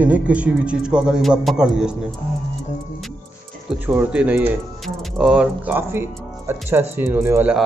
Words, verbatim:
नहीं, किसी भी चीज़ को अगर एक बार पकड़ लिया इसने तो छोड़ते नहीं है। और काफ़ी अच्छा सीन होने वाला है।